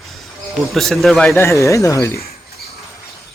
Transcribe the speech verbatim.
কুট্টু সেনদের বাড়িটা হেরে তাই তো হইলি